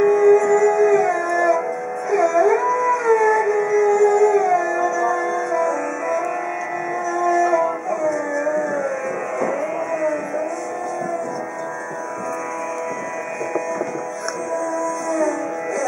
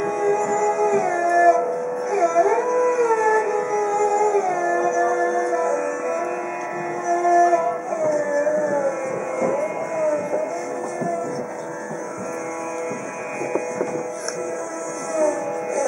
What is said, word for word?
(no speech)